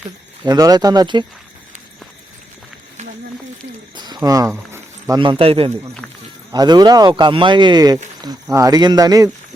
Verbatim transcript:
ఎన్ని రోజులు అవుతుంది వచ్చి? వన్ మంత్ అయిపోయింది. అది కూడా ఒక అమ్మాయి అడిగిందని